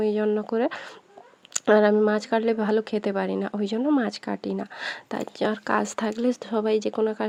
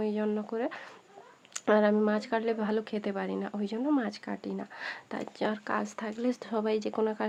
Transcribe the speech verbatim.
এই জন্য করে। আর আমি মাছ কাটলে ভালো খেতে পারি না, ওই জন্য মাছ কাটি না। তাই আর কাজ থাকলে সবাই যে কোনো কাজ